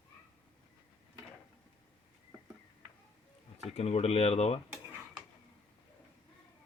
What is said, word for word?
chicken కూడా లేరుదావా